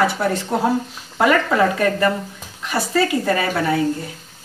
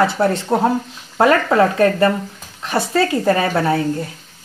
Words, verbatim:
आंच पर इसको हम पलट पलट कर एकदम खस्ते की तरह बनाएंगे।